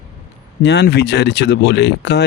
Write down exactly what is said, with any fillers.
ഞാൻ വിചാരിച്ചതുപോലെ